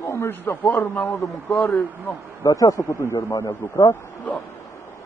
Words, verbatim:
Nu, mi se da forma, nu, de mâncare, nu. Dar ce ați făcut în Germania? Ați lucrat? Da.